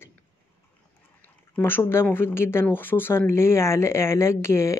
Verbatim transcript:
المشروب ده مفيد جدا وخصوصا لعلاج